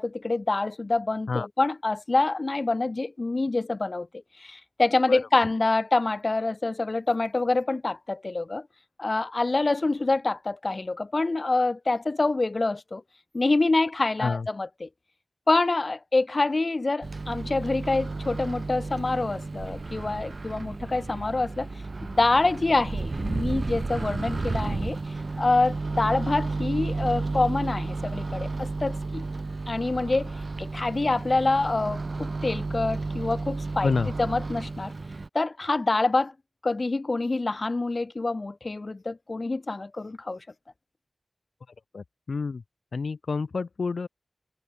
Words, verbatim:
तो तिकडे डाळ सुद्धा बनतो, हां. पण असला नाही बनत जे मी जसं बनवते. त्याच्यामध्ये बरोबर. कांदा, टमाटर असं सगळं टोमॅटो वगैरे पण टाकतात ते लोकं. अ, आलं लसूण सुद्धा टाकतात काही लोकं, पण अ, त्याचं चव वेगळं असतो. नेहमी नाही खायला हां. जमत ते. पण अ, एखादी जर आमच्या घरी काही छोटं-मोठं समारोह असलं किंवा किंवा मोठं काही समारोह असला, डाळ जी आहे, मी ज्याचं वर्णन केलं आहे, अ, डाळ-भात ही अ, कॉमन आहे सगळीकडे, असतंच की आणि म्हणजे एखादी आपल्याला अ, खूप तेलकट किंवा खूप हो स्पायसी ना. जमत नसणार, तर हा डाळ-भात कधीही कोणीही लहान मुले किंवा मोठे, वृद्ध कोणीही चांगलं करून खाऊ शकतात. बरोबर. हं. आणि कम्फर्ट फूड